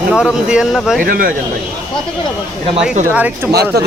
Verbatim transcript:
নরম দিয়েন না ভাই, এটা লয়ে যান ভাই। কত করে বলছেন? এটা মাছটা আরেকটু মাছটা